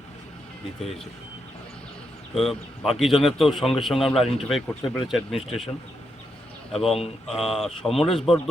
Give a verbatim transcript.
দিতে হয়েছে। তো বাকিজনের তো সঙ্গে সঙ্গে আমরা আইডেন্টিফাই করতে পেরেছি অ্যাডমিনিস্ট্রেশন, এবং সমরেশ বর্ধন